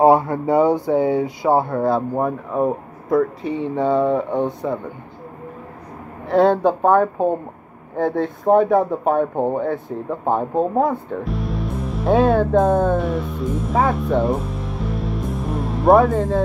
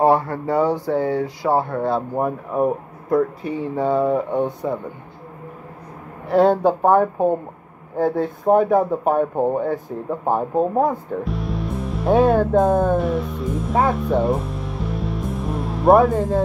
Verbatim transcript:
On her nose, they shot her at one thirteen oh seven. And the five-pole, and they slide down the five-pole and see the five-pole monster. And uh, see Fatso running